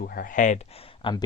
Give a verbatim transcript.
her head and